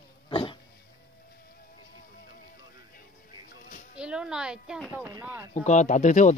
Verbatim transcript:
一路那见到那。我刚打对头。